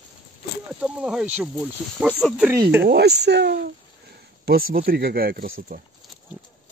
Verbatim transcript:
Там много еще больше. Посмотри, Ося. Посмотри, какая красота.